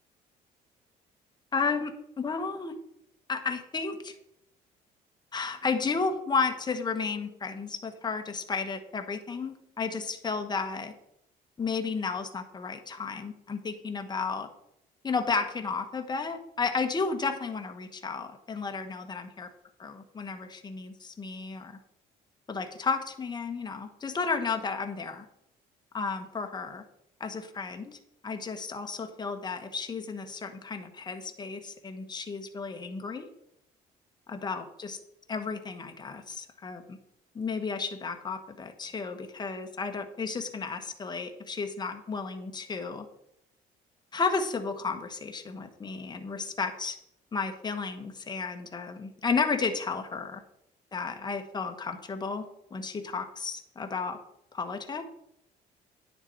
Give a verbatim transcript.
Um, well, I, I think I do want to remain friends with her despite it, everything. I just feel that maybe now is not the right time. I'm thinking about, you know, backing off a bit. I, I do definitely want to reach out and let her know that I'm here for her whenever she needs me or would like to talk to me again, you know, just let her know that I'm there um, for her as a friend. I just also feel that if she's in a certain kind of headspace and she's really angry about just everything, I guess, um, maybe I should back off a bit too because I don't. It's just going to escalate if she's not willing to have a civil conversation with me and respect my feelings. And um, I never did tell her that I feel uncomfortable when she talks about politics.